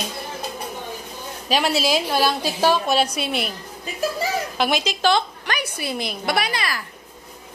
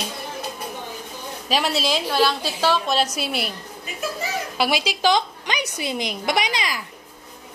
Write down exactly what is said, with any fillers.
Di ba, Manilin? Walang TikTok, walang swimming. TikTok na! Pag may TikTok, may swimming. Baba na!